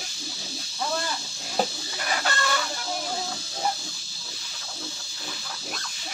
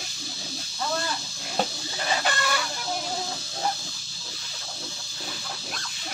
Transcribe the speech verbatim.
(no speech)